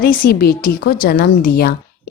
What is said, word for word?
प्यारी सी बेटी को जन्म दिया।